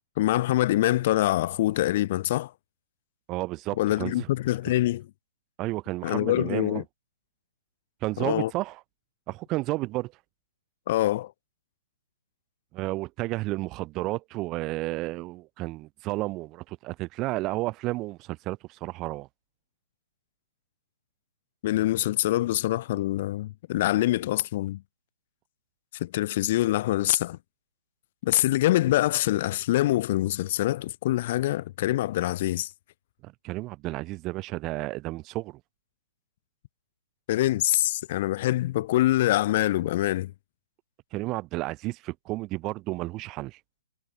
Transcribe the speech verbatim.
كان معاه محمد إمام طالع أخوه تقريبا، صح؟ اه بالظبط، ولا ده كان س- مسلسل تاني؟ ايوه كان أنا محمد امام. برضو. كان ظابط اه. صح. اخوه كان ظابط برضه. اه. آه، واتجه للمخدرات و... وكان اتظلم ومراته اتقتلت. لا لا، هو افلامه ومسلسلاته بصراحه روعه. من المسلسلات بصراحة ال- اللي علمت أصلا في التلفزيون لأحمد السقا. بس اللي جامد بقى في الأفلام وفي المسلسلات وفي كل حاجة كريم عبد العزيز. كريم عبد العزيز ده باشا، ده ده من صغره. برنس، أنا بحب كل أعماله بأمانة. كريم عبد العزيز في الكوميدي برضه ملهوش حل.